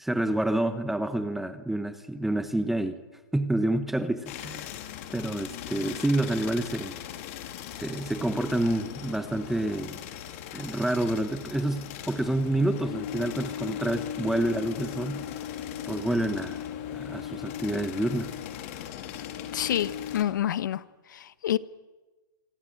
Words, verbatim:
se resguardó abajo de una, de una, de una silla y nos dio mucha risa. Pero este, sí, los animales se, se, se comportan bastante raro durante esos, porque son minutos. Al final, cuando otra vez vuelve la luz del sol, pues vuelven a, a sus actividades diurnas. Sí, me imagino. Y